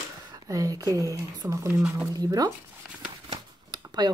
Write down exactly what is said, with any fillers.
eh, che insomma con in mano un libro.